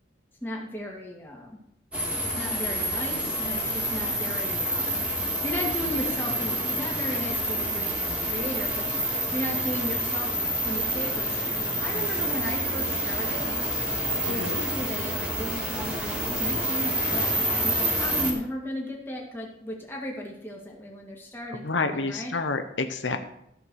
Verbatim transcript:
It's not very, uh, not very nice, and it's just not very, uh, you're not doing yourself, any, it's not very nice to be a creator, but you're not doing yourself any favors. I remember when I first started, it was something that I didn't want to do, we're going to get that good, which everybody feels that way when they're starting. Right, when you right? start, exactly.